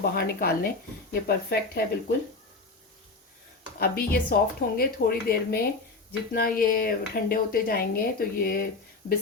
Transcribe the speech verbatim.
बाहर निकालने। ये परफेक्ट है बिल्कुल। अभी ये सॉफ्ट होंगे, थोड़ी देर में जितना ये ठंडे होते जाएंगे तो ये